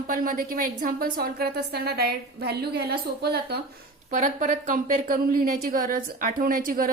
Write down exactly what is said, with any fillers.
मध्ये किंवा example solve करत असताना डायरेक्ट व्हॅल्यू घ्यायला सोपं जातं. परत परत कम्पेअर करून लिहिण्याची गरज, आठवण्याची गरज